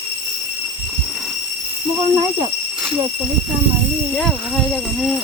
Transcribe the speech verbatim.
Mukhang naik ya? Ya, kulit sama ni. Ya, saya dah guna.